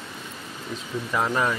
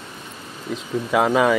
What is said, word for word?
Ich bin Dana.